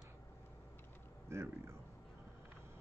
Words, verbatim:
There we go.